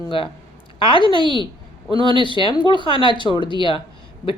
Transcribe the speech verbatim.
आज नहीं। उन्होंने स्वयं गुड़ खाना छोड़ दिया।